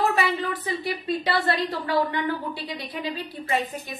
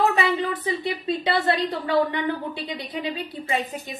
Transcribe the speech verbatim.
ব্যাঙ্গালোর সিল্কে পিটা জারি তোমরা অন্যান্য বুটিকে দেখে নেবে কি প্রাইসে